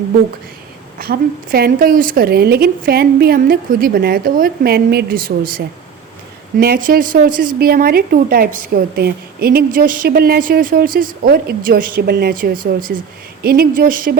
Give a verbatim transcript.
Book हम fan का use कर रहे हैं, लेकिन फ़ैन भी हमने खुद ही बनाया, तो वो एक मैन मेड रिसोर्स है। नेचुरल सोर्सेज भी हमारे टू टाइप्स के होते हैं, इनएग्जॉस्टिबल नेचुरल सोर्सेज और एग्जॉस्टिबल नेचुरल सोर्सेज। इनएग्जॉस्टिबल